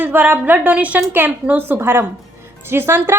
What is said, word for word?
દ્વારા blood donation કેમ્પનો શુભારંભ. શ્રી સંતરામ